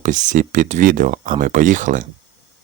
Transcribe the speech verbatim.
описі під відео. А ми поїхали!